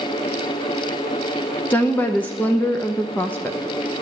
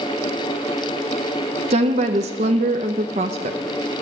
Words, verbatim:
Stung by the splendor of the prospect.